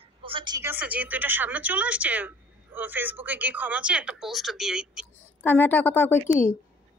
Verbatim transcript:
বলছে ঠিক আছে যেহেতু এটা সামনে চলে আসছে ফেসবুকে গিয়ে ক্ষমা চেয়ে একটা পোস্ট দিয়ে দিই। আমি একটা কথা কই কি